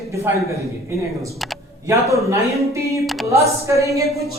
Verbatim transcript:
define करेंगे इन angles को, या तो नाइंटी प्लस करेंगे कुछ